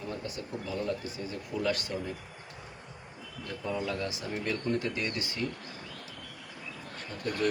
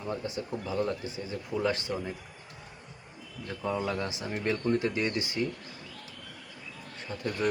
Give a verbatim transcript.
আমার কাছে খুব ভালো লাগতেছে, যে ফুল আসছে অনেক, যে করলা গাছ আমি বেলকুনিতে দিয়ে দিছি, সাথে